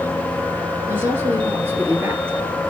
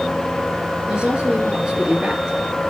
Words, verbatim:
I also want to be back.